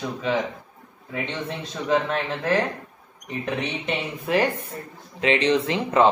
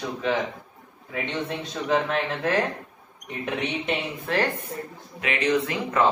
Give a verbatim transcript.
sugar. Reducing sugar na enadhu? It retains its reducing property.